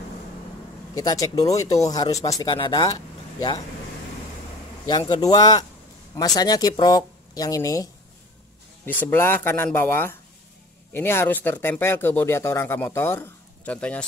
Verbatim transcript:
Kita cek dulu, itu harus pastikan ada ya. Yang kedua, masanya kiprok yang ini di sebelah kanan bawah ini harus tertempel ke bodi atau rangka motor. Contohnya